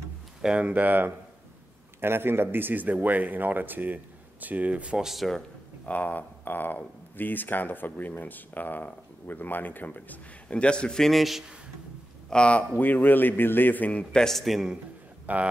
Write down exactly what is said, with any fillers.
And, uh, and I think that this is the way in order to, to foster uh, uh, these kind of agreements uh, with the mining companies. And just to finish, uh, we really believe in testing